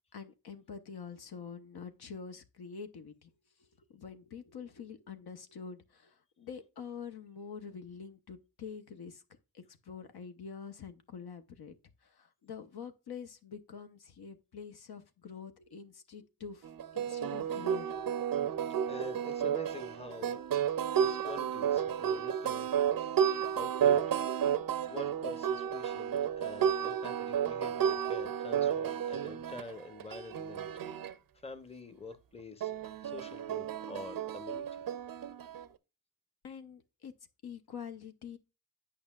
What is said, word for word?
And empathy also nurtures creativity. When people feel understood, they are more willing to take risks, explore ideas, and collaborate. The workplace becomes a place of growth instead, to, instead of fear. And it's amazing how these qualities uh, ripple outward. One person's patient and empathetic behavior can transform an entire environment, family, workplace, social group, or community. And its equality